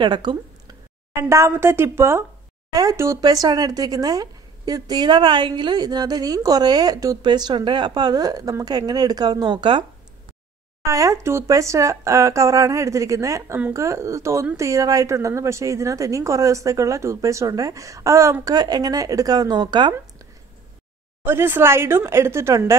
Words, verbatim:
കിടക്കും. രണ്ടാമത്തെ tip, tooth paste ആണ് എടുത്തിരിക്കുന്നത്. ഇത് തീരാറായെങ്കിൽ ഇതിനകത്ത് ഇനിയും കുറേ ടൂത്ത് പേസ്റ്റ് ഉണ്ട്. അപ്പോൾ അത് നമുക്ക് എങ്ങനെ എടുക്കാമെന്ന് നോക്കാം. ആയ ടൂത്ത് പേസ്റ്റ് കവറാണ് എടുത്തിരിക്കുന്നത്. നമുക്ക് തോന്നുന്നു തീരാറായിട്ടുണ്ടെന്ന്, പക്ഷേ ഇതിനകത്ത് ഇനിയും കുറേ ദിവസത്തേക്കുള്ള ടൂത്ത് പേസ്റ്റ് ഉണ്ട്. അത് നമുക്ക് എങ്ങനെ എടുക്കാമെന്ന് നോക്കാം. ഒരു സ്ലൈഡും എടുത്തിട്ടുണ്ട്.